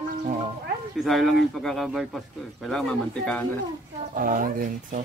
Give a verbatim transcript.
Oo. Isa lang yung pagkaka-bypass ko. Kailangan mamantikaan na. Ah, ganun. So,